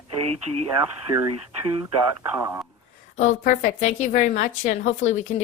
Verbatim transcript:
A G F series two dot com. Well, perfect. Thank you very much, and hopefully we can do